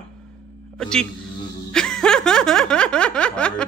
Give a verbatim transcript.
Do you...